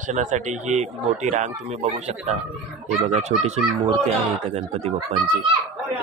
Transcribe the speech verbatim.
दर्शनासाठी ही मोठी रांग तुम्ही बघू शकता। हे बघा छोटीशी मूर्ती आहे इथं गणपती बाप्पांची।